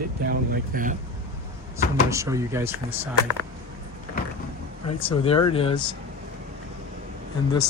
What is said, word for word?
it down like that. So I'm going to show you guys from the side. All right, so there it is. And this